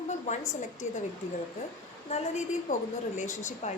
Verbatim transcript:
number one select ചെയ്ത വ്യക്തികൾക്ക് നല്ല രീതിയിൽ പോകുന്ന റിലേഷൻഷിപ്പ്